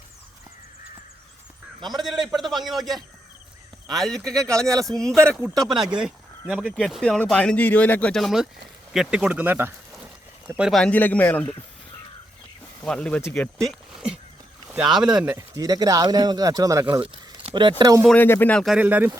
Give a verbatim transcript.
നമ്മുടെ ജില്ലയുടെ ഇപ്പോഴത്തെ ഭംഗി നോക്കിയേ, അഴുക്കൊക്കെ കളഞ്ഞ നല്ല സുന്ദര കുട്ടപ്പനാക്കിയതേ. നമുക്ക് കെട്ടി നമ്മൾ പതിനഞ്ച് ഇരുപതിലൊക്കെ വെച്ചാൽ നമ്മൾ കെട്ടി കൊടുക്കുന്നത് കേട്ടോ. ഇപ്പോൾ ഒരു പതിനഞ്ചിലേക്ക് മേലുണ്ട്. വള്ളി വെച്ച് കെട്ടി രാവിലെ തന്നെ, ചീരക്ക് രാവിലെ നമുക്ക് കച്ചവടം നടക്കുന്നത്. ഒരു എട്ടര ഒമ്പത് മണി കഴിഞ്ഞാൽ പിന്നെ ആൾക്കാർ എല്ലാവരും